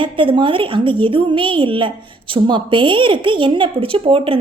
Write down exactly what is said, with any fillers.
பார்த்தது மாதிரி அங்கே எதுவுமே இல்லை. சும்மா பேருக்கு என்ன பிடிச்சி போட்டிருந்தேன்.